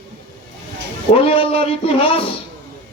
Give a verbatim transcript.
ওলি আল্লাহর ইতিহাস